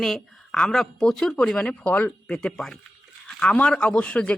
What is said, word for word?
আমরা প্রচুর পরিমাণে ফল পেতে পারি। আমার অবশ্য যে